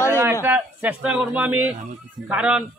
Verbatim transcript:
চেষ্টা করবো আমি, কারণ